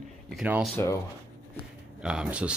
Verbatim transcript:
You can also, um, so